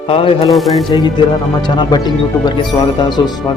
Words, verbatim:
Hi hello friends, ಹೇಗಿದ್ದೀರಾ? ನಮ್ಮ channel batting ಯೂಟ್ಯೂಬರ್ಗೆ ಸ್ವಾಗತ ಸುಸ್ವಾಗತ.